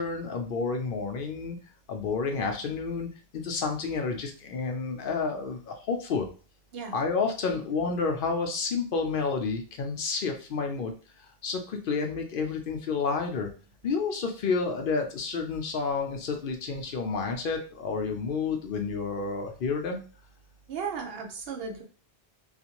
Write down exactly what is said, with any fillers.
turn a boring morning, a boring afternoon into something energetic and uh, hopeful. Yeah. I often wonder how a simple melody can shift my mood so quickly and make everything feel lighter. Do you also feel that a certain song instantly change your mindset or your mood when you hear them? Yeah, absolutely.